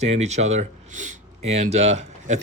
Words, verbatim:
understand each other. And uh, at